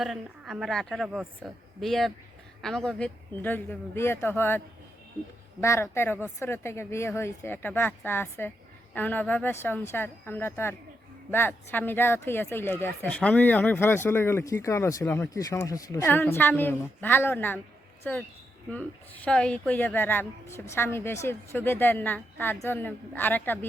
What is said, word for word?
আমার আঠারো বছর বিয়ে, আমাকে বিয়ে তো হয় বারো তেরো বছর থেকে বিয়ে হয়েছে, একটা বাচ্চা আছে। এখন অভাবের সংসার, আমরা তো আর বা স্বামীরা থুইয়া চলে গেছে। স্বামী অনেক ফেরাই চলে গেলে কি কারণ ছিল, আপনার কি সমস্যা ছিল? এখন স্বামী ভালো না, সই কইয়া বেড়াম, স্বামী বেশি সুবিধার না, তার জন্য আর একটা